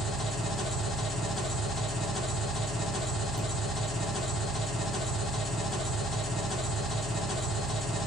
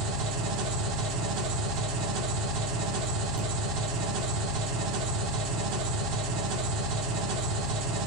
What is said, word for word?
(no speech)